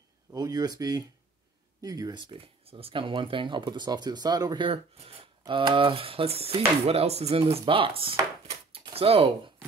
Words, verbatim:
Old U S B, new U S B. So that's kind of one thing. I'll put this off to the side over here. Uh, let's see what else is in this box. So,